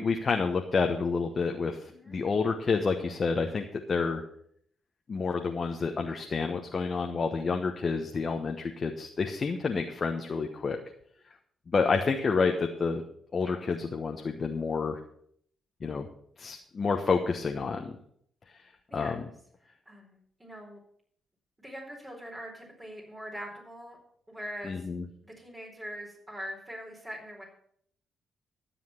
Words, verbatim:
we've kind of looked at it a little bit with the older kids, like you said. I think that they're more the ones that understand what's going on, while the younger kids, the elementary kids, they seem to make friends really quick. But I think you're right that the older kids are the ones we've been more, you know, s- more focusing on. Um, Yes. Um, you know, the younger children are typically more adaptable, whereas mhm. the teenagers are fairly set in their